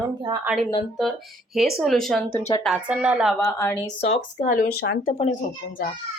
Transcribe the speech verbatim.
घ्या आणि नंतर हे सोल्युशन तुमच्या टाचांना लावा आणि सॉक्स घालून शांतपणे झोपून जा।